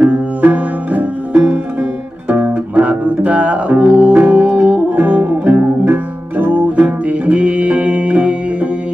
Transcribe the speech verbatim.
まぶたを